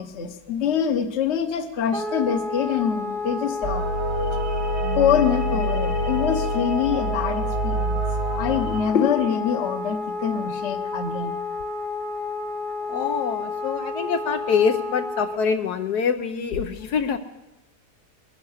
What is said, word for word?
They literally just crushed the biscuit and they just uh, poured milk over it. It was really a bad experience. I never really ordered pickle milkshake again. Oh, so I think if our taste buds suffer in one way, we we will